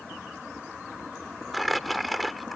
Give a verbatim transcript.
(no speech)